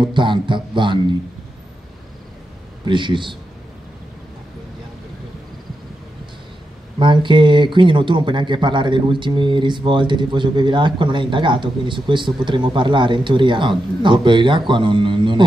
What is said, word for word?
ottanta Vanni, preciso. Ma anche, quindi no, tu non puoi neanche parlare degli ultimi risvolti tipo Gio Bevilacqua, non è indagato, quindi su questo potremo parlare in teoria. No, no. Gio Bevilacqua non, non è